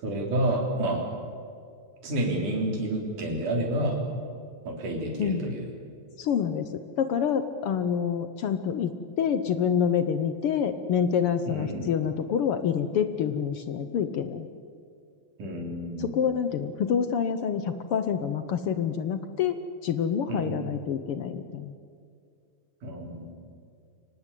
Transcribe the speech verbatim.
それが、まあ、常に人気物件であれば、まあ、ペイできうん。るという。そうなんです。だから、あの、ちゃんと行って、自分の目で見て、メンテナンスが必うん。要なところは入れてっていうふうにしないといけない。うそこはん。なんていうの、不動産屋さんにひゃくパーセント任せるんじゃなくて、自分も入らないうん。といけないみたいな。うん。